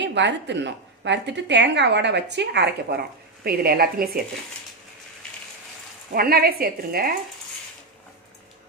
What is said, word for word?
வறுத்துடணும். வறுத்துட்டு தேங்காவோட வச்சு அரைக்க போகிறோம். இப்போ இதில் எல்லாத்தையுமே சேர்த்துருங்க, ஒன்றாவே சேர்த்துருங்க.